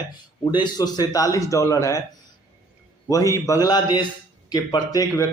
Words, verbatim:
उन्नीस सौ सैंतालीस डॉलर है। वही बांग्लादेश के प्रत्येक व्यक्ति